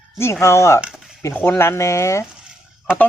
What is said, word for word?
ยิ่งเขาอ่ะเป็นคนล้านแน่เขาต้อง